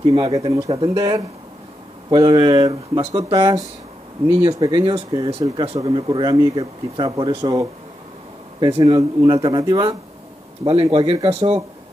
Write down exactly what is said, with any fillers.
Encima que tenemos que atender, puede haber mascotas, niños pequeños, que es el caso que me ocurre a mí, que quizá por eso pensé en una alternativa, ¿vale? En cualquier caso,